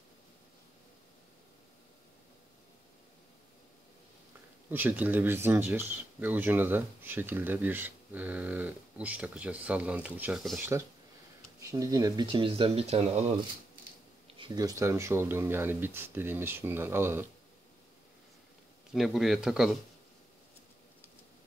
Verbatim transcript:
Bu şekilde bir zincir ve ucuna da şu şekilde bir e, uç takacağız. Sallantı uç arkadaşlar. Şimdi yine bitimizden bir tane alalım. Şu göstermiş olduğum yani bit dediğimiz şundan alalım. Yine buraya takalım.